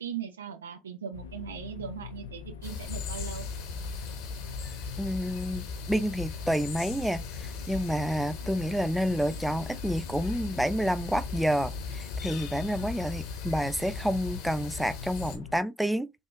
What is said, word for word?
Pin thì sao hả bà? Bình thường một cái máy đồ họa như thế thì pin sẽ được bao lâu? Ừm, pin thì tùy máy nha, nhưng mà tôi nghĩ là nên lựa chọn ít nhất cũng bảy mươi lăm oát giờ, thì bảy mươi lăm oát giờ thì bà sẽ không cần sạc trong vòng tám tiếng.